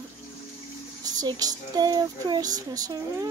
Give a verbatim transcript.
Sixth day of Christmas.